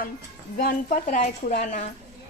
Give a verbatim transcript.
Ganpatrai Khurana.